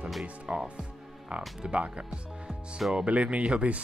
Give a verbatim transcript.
the list of um, the backups. So believe me, you'll be